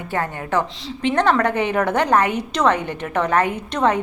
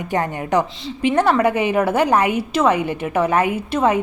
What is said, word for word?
കാണിക്കാൻ കേട്ടോ. പിന്നെ നമ്മുടെ കയ്യിലുള്ളത് ലൈറ്റ് വയലറ്റ് കേട്ടോ. Light violet